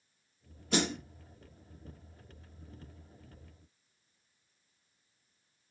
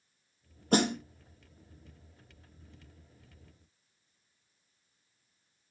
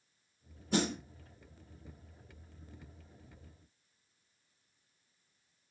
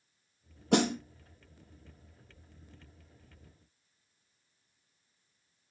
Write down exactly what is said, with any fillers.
(no speech)